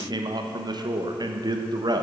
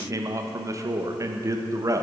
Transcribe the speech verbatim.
came out from the shore and did the rest.